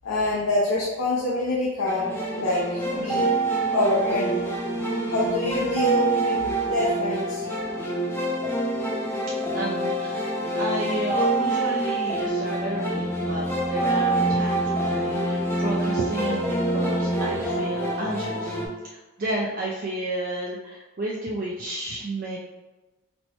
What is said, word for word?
And that's responsibility can like be or earned. How do you deal with deadlines? Um, I uh, usually start early, but there are times when I procrastinate because I feel anxious. Then I feel guilty, which make